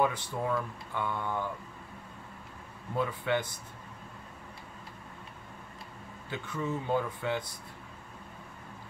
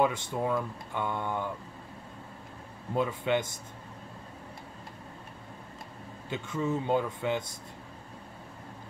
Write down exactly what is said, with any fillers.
MotorStorm, uh, Motorfest, the Crew Motorfest,